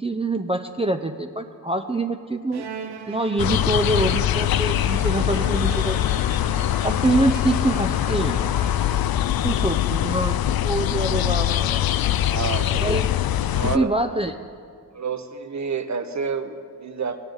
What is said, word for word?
चीज़ों से बच के रहते थे। बट आजकल के बच्चे तो ना ये भी तोड़ रहे, वो भी तोड़ रहे, इनके ऊपर भी नीचे कर अब तो ये सीख के हँसते हैं, खुश होते हैं, हाँ, तो अरे वाह! हाँ, भाई, और इसी बात है। पड़ोसी भी ऐसे मिल जाते